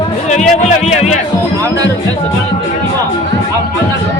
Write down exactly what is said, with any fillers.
bien, bien, bien.